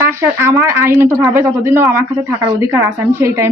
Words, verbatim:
তার সাথে আমার আইনত ভাবে যতদিন আমার কাছে থাকার অধিকার আছে আমি সেই টাইম